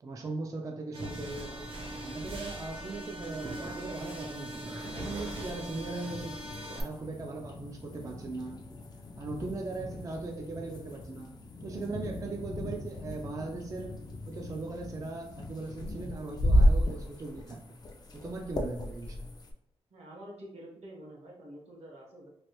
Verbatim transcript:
তোমার সৌম্য সরকার থেকে শুরু করে তারা খুব একটা ভালো পারফরমেন্স করতে পারছেন না, আর নতুনরা যারা আছে তারা তো একেবারেই করতে পারছে না। তো সেক্ষেত্রে আমি একটা দিক বলতে পারি যে বাংলাদেশের হয়তো সর্বকালের সেরা সাকিব আল হাসান ছিলেন, আর হয়তো আরও সুযোগ নিতাম। তোমার কি মনে হয় এই বিষয়ে? হ্যাঁ, আমারও ঠিক এরকমটাই মনে হয়, কারণ নতুন যারা আছে